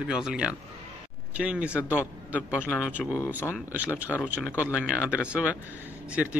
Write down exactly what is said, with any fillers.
deb yozilgan. Keyingisi dot deb boshlanuvchi bu son ishlab chiqaruvchini kodlangan adresi va sertifikat